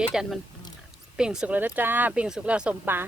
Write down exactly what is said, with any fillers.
เจ๊จันมันปิ่งสุกแล้วจ้าปิ่งสุกแล้วสมปลา